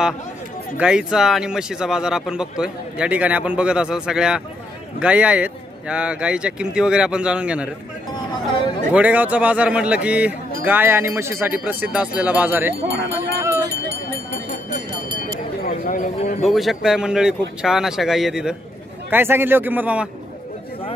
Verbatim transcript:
गाईचा आणि म्हशीचा बाजार आपण बघतोय। या ठिकाणी आपण बघत असाल सगळ्या गायी आहेत। या गायीच्या किमती वगैरे आपण जाणून घेणार आहोत। घोडेगावचा बाजार म्हटलं की गाय आणि म्हशीसाठी प्रसिद्ध असलेला बाजार आहे। बघू शकताय मंडळी, खूप छान अशा गायी आहेत इथं। काय सांगितले हो किंमत मामा?